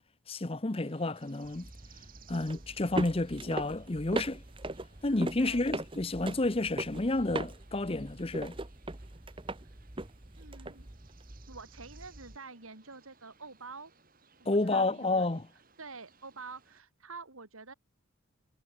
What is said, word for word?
喜欢烘焙的话，可能嗯这方面就比较有优势。那你平时就喜欢做一些什什么样的糕点呢？就是嗯，我前一阵子在研究这个欧包，我不欧包知道你有没有哦。对欧包，它我觉得。